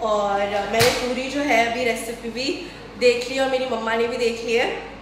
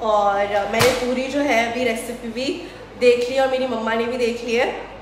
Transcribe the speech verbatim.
और मैंने पूरी जो है अभी रेसिपी भी देख ली और मेरी मम्मा ने भी देख ली है।